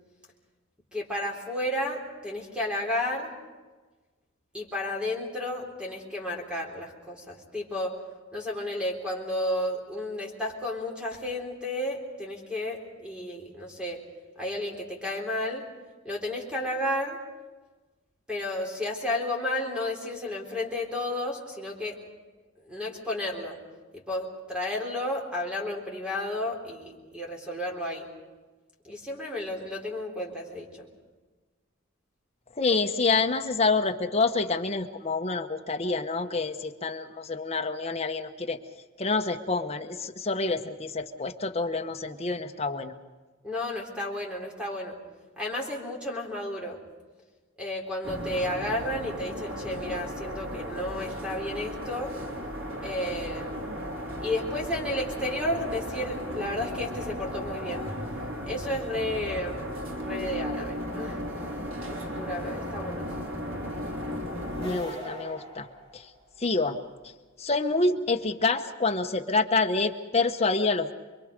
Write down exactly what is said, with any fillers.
que para afuera tenés que halagar y para adentro tenés que marcar las cosas. Tipo, no sé, ponele, cuando un, estás con mucha gente, tenés que, y no sé, hay alguien que te cae mal, lo tenés que halagar, pero si hace algo mal, no decírselo enfrente de todos, sino que no exponerlo. Tipo, traerlo, hablarlo en privado y, y resolverlo ahí. Y siempre me lo, lo tengo en cuenta ese dicho. Sí, sí, además es algo respetuoso y también es como a uno nos gustaría, ¿no? Que si estamos en una reunión y alguien nos quiere, que no nos expongan. Es, es horrible sentirse expuesto, todos lo hemos sentido y no está bueno. No, no está bueno, no está bueno. Además es mucho más maduro. Eh, cuando te agarran y te dicen, che, mira, siento que no está bien esto. Eh, y después en el exterior decir, la verdad es que este se portó muy bien. Eso es re, re ideal, a ver. Está bueno. Me gusta, me gusta. Sigo. Soy muy eficaz cuando se trata de persuadir a los